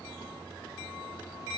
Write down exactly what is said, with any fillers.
(no speech)